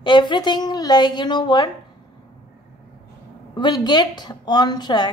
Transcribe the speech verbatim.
everything, like, you know what, will get on track.